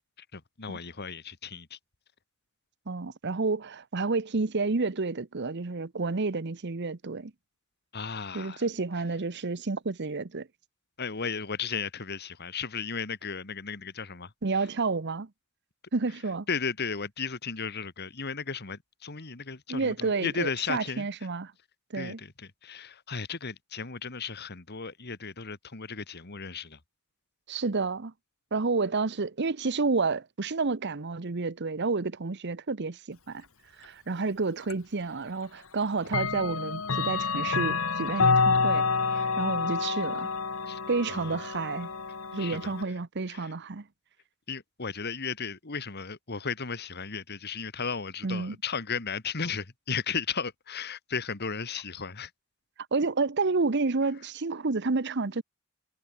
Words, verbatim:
是，那我一会儿也去听一听。嗯，然后我还会听一些乐队的歌，就是国内的那些乐队，就是最啊。喜欢的就是新裤子乐队。哎，我也我之前也特别喜欢，是不是因为那个那个那个那个叫什么？你要跳舞吗？是吗？对对对，我第一次听就是这首歌，因为那个什么综艺，那个叫什乐么综艺？乐队的队的夏天。夏天是吗？对，对对对，哎，这个节目真的是很多乐队都是通过这个节目认识的。是的。然后我当时，因为其实我不是那么感冒这乐队，然后我有个同学特别喜欢，然后他就给我推荐了，然后刚好他在我们所在城市举办演唱会，然后我们就去了，非常的啊，嗨，就是是的，演唱会上非常的嗨。因为我觉得乐队为什么我会这么喜欢乐队，就是因为他让我知道嗯。唱歌难听的人也可以唱，被很多人喜欢。我就呃，但是我跟你说，新裤子他们唱真。